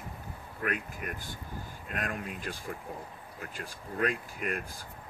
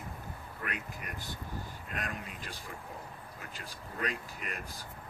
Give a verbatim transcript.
great kids, and I don't mean just football, but just great kids